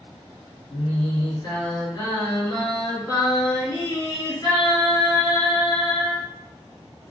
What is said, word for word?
Ni sa ga ma pa ni sa